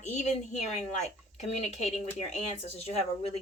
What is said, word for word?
Even hearing, like, communicating with your ancestors, you have a really